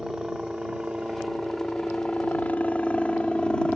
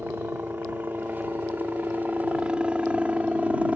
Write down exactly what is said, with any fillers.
(no speech)